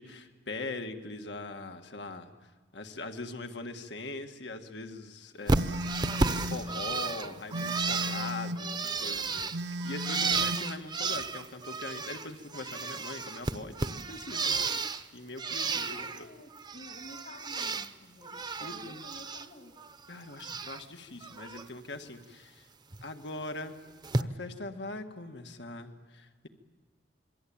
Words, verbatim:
Péricles, a, sei lá, às, às vezes um Evanescence, às vezes é, forró, Raimundo Dourado, e esse foi o Raimundo Dourado, que é um cantor que a gente, aí depois eu fui conversar com a minha mãe, com a minha avó, e, e meio que cara, eu acho, eu acho difícil, mas ele tem um que é assim: agora a festa vai começar.